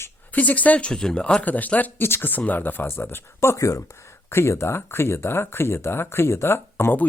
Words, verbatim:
Fiziksel çözülme arkadaşlar iç kısımlarda fazladır. Bakıyorum kıyıda, kıyıda, kıyıda, kıyıda ama bu